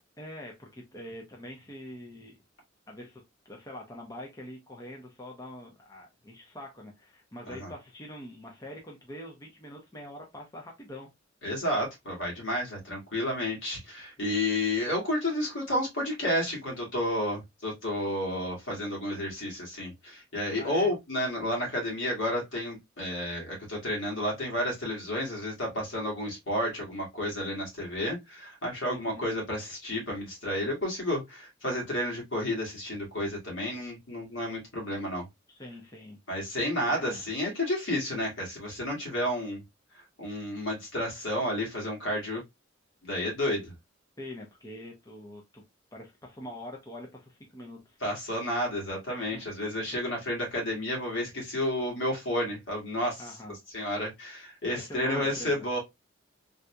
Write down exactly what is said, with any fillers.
É, porque é, também se. Às vezes, tu, sei lá, tá na bike ali correndo, só dá um, ah, enche o saco, né? Mas aí tu Aham. assistindo uma série, quando tu vê os vinte minutos, meia hora passa rapidão. Exato, vai demais, vai tranquilamente. E eu curto de escutar uns podcasts enquanto eu tô, tô, tô fazendo algum exercício, assim. E aí, Ah, é? ou, né, lá na academia agora tem, é, é que eu tô treinando lá, tem várias televisões, às vezes tá passando algum esporte, alguma coisa ali nas T V, achar alguma Uhum. coisa para assistir, para me distrair. Eu consigo fazer treino de corrida assistindo coisa também, não, não, não é muito problema, não. Sim, sim. Mas sem nada, É. assim, é que é difícil, né, cara? Se você não tiver um um- uma distração ali, fazer um cardio, daí é doido. Sim, né? Porque tu, tu parece que passou uma hora, tu olha e passou cinco minutos. Passou nada, exatamente. Às vezes eu chego na frente da academia, vou ver, esqueci o meu fone. Falo, nossa Aham. senhora, Vai esse ser treino bom vai esse ser treino. bom.